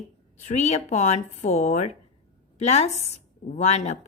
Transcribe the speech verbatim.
three upon four plus one upon